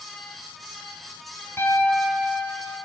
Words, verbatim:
(no speech)